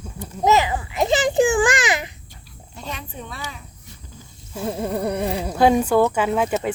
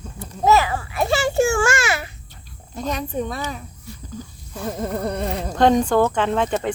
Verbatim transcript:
แม่ไอ้แทนซื้อมาไอ้แทนซื้อมาเพิ่นโซกันว่าจะไป